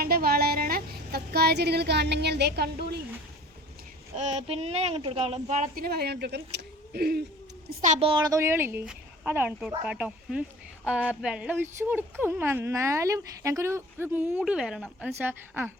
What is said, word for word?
വളരണ തക്കാളി ചെടികൾ കാണണമെങ്കിൽ അതേ കണ്ടോളി. പിന്നെ ഞങ്ങൾക്ക് കൊടുക്കാം വളത്തിന് പകരം കൊടുക്കും സബോള തൊലികളില്ലേ, അതാണ് ഇട്ട് കൊടുക്കുക കേട്ടോ. വെള്ളം ഒഴിച്ച് കൊടുക്കും, എന്നാലും ഞങ്ങൾക്കൊരു മൂഡ് വരണം എന്ന് വെച്ചാൽ ആ